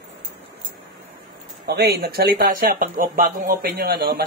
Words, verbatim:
Okay, nagsalita siya. Pag bagong open yung ano,